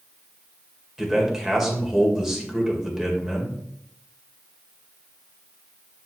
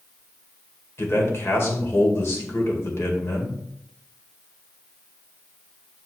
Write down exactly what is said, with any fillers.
Did that chasm hold the secret of the dead men?